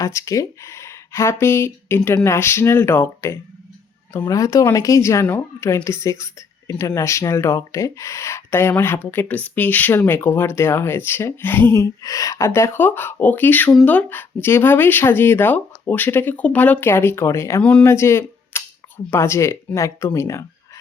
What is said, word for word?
আজকে happy international dog day. তোমরা হয়তো অনেকেই জানো twenty sixth international dog day, তাই আমার হ্যাপুকে একটু স্পেশাল মেকওভার দেওয়া হয়েছে। আর দেখো ও কি সুন্দর, যেভাবেই সাজিয়ে দাও ও সেটাকে খুব ভালো ক্যারি করে, এমন না যে খুব বাজে, না একদমই না।